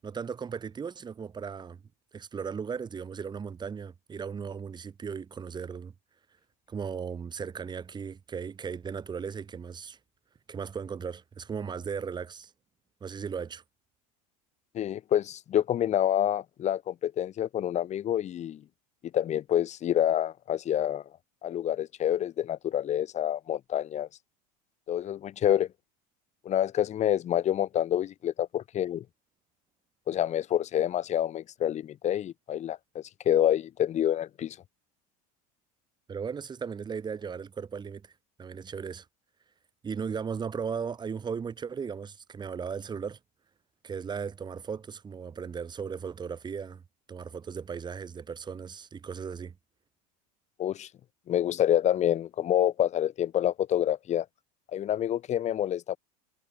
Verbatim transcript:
no tanto competitivos, sino como para explorar lugares, digamos, ir a una montaña, ir a un nuevo municipio y conocer como cercanía aquí que hay, que hay de naturaleza y qué más, qué más puedo encontrar. Es como más de relax. No sé si lo ha hecho. Sí, pues yo combinaba la competencia con un amigo y, y también pues ir a, hacia a lugares chéveres de naturaleza, montañas, todo eso es muy chévere. Una vez casi me desmayo montando bicicleta porque, o sea, me esforcé demasiado, me extralimité y baila, casi quedo ahí tendido en el piso. Pero bueno, eso también es la idea, llevar el cuerpo al límite. También es chévere eso. Y no, digamos, no ha probado, hay un hobby muy chévere, digamos, que me hablaba del celular, que es la de tomar fotos, como aprender sobre fotografía, tomar fotos de paisajes, de personas y cosas así. Ush, me gustaría también cómo pasar el tiempo en la fotografía. Hay un amigo que me molesta